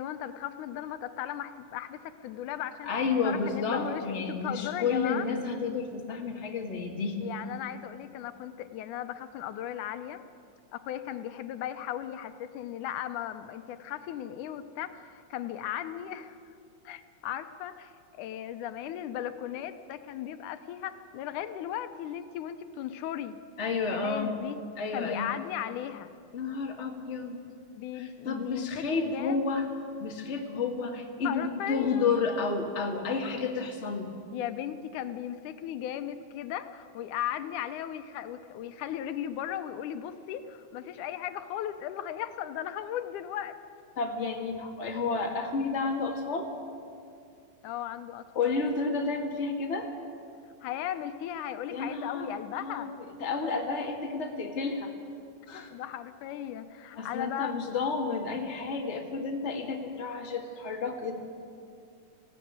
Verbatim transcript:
لو انت بتخاف من الضلمه طب تعالى احبسك في الدولاب عشان ايوه بالظبط، يعني مش كل الناس هتقدر تستحمل حاجه زي دي. يعني انا عايزه اقول لك انا كنت يعني انا بخاف من الادوار العاليه. اخويا كان بيحب بقى يحاول يحسسني ان لا ما انت هتخافي من ايه وبتاع، كان بيقعدني عارفه إيه زمان البلكونات ده كان بيبقى فيها لغايه دلوقتي اللي انت وانت بتنشري ايوه اه ايوه كان بيقعدني عليها. يا نهار ابيض. طب مش خايف هو مش خايف هو ايده تغدر او او اي حاجه تحصل؟ يا بنتي كان بيمسكني جامد كده ويقعدني عليها ويخ... ويخلي رجلي بره ويقول لي بصي مفيش اي حاجه خالص، ايه اللي هيحصل ده انا هموت دلوقتي. طب يعني هو اخوي ده عنده اطفال؟ اه عنده اطفال. قولي له ترضى تعمل فيها كده؟ هيعمل فيها، هيقولك عايزه اقوي قلبها. تقوي قلبها؟ انت كده بتقتلها. ده حرفيا. انا بقى انت مش ضامن اي حاجه، افرض انت ايدك اترعشت اتحركت